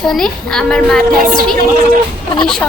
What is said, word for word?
আমার মাতাশ্রী উনি